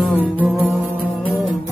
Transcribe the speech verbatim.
Allah.